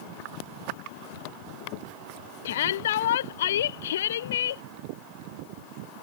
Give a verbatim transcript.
Ten dollars? Are you kidding me?